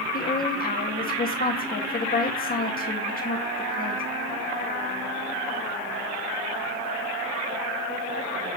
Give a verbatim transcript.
The early hour was responsible for the bright solitude which marked the pit.